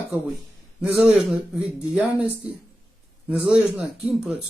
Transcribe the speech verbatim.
однаковий, незалежно від діяльності, незалежно ким працює.